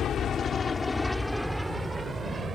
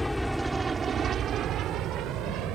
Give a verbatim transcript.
(no speech)